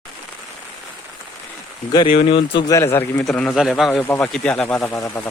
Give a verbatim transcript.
घर येऊन येऊन चूक झाल्यासारखी मित्रांनो झाले. बघा बाबा किती आला पादा पादा पादा